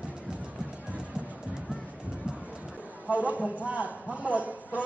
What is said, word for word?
เคารพธงชาติทั้งหมด